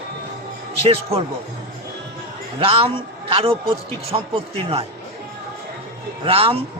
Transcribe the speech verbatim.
শেষ করব। রাম কারো পৈতৃক সম্পত্তি নয়, রাম